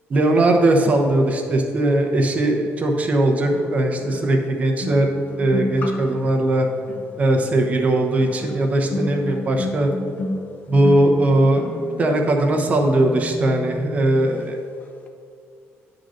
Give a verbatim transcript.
Leonardo'ya sallıyordu işte, işte eşi çok şey olacak, işte sürekli gençler, e, genç kadınlarla e, sevgili olduğu için ya da işte ne bileyim başka bu e, bir tane kadına sallıyordu işte hani e,